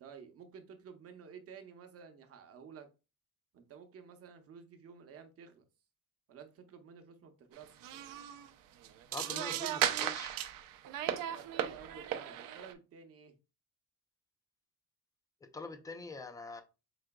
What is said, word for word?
طيب ممكن تطلب منه ايه تاني مثلا يحققه لك؟ ما انت ممكن مثلا الفلوس دي في يوم من الايام تخلص، ولا انت تطلب منه فلوس ما بتخلصش. نايت يا اخوي. الطلب التاني ايه؟ الطلب التاني انا